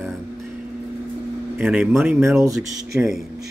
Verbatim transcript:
uh, and a money metals exchange.